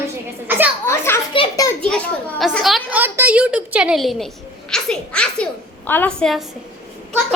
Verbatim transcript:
আচ্ছা ও সাবস্ক্রাইবটা জিজ্ঞেস করো ও তো ইউটিউব চ্যানেলই নেই আছে আছে অল আছে আছে